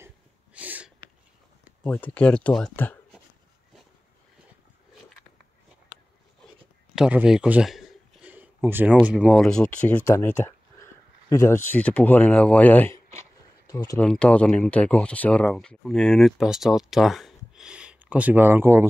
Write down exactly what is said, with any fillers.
voitte kertoa, että tarviiko se, onko siinä uusi mahdollisuutta siirtää niitä videoita siitä puhelimella vai ei. Tuossa tulee nyt auto, niin mutta ei kohta seuraavaksi. No niin, nyt päästään ottaa kasiväylän kolmas